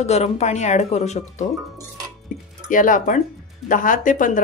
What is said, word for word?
गरम पाणी ॲड करू शकतो. याला आपण दहा ते पंधरा